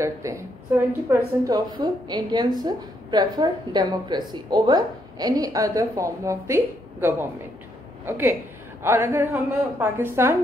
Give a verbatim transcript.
करते हैं। Seventy percent of Indians prefer democracy over any other form of the government. Okay, और अगर हम पाकिस्तान